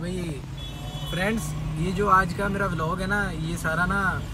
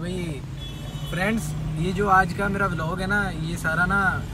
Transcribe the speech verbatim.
भाई फ्रेंड्स, ये जो आज का मेरा व्लॉग है ना, ये सारा ना